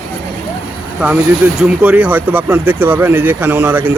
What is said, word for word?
তো আমি যদি জুম করি হয়তো আপনারা দেখতে পাবেন, এই যে এখানে ওনারা কিন্তু